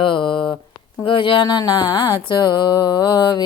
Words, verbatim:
गजाननाचं